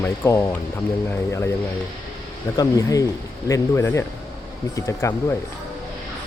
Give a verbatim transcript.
สมัยก่อนทำยังไงอะไรยังไงแล้วก็มีให้เล่นด้วยนะเนี่ยมีกิจกรรมด้วย